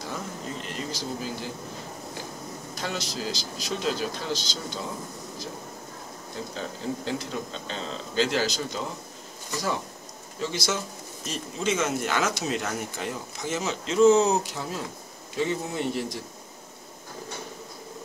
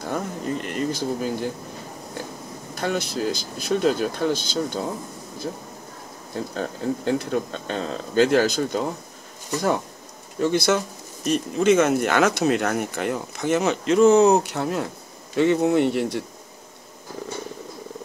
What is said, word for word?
어? 여기서 보면 이제 탈러스 숄더죠. 탈러스 숄더, 그죠? 엔테로 어, 메디알 숄더. 그래서 여기서 이 우리가 이제 아나토미를 아니까요. 방향을 이렇게 하면 여기 보면 이게 이제